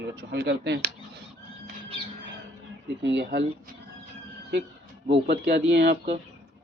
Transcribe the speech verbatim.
बच्चों हल करते हैं, देखेंगे हल। ठीक, बहुपद क्या दिए हैं आपका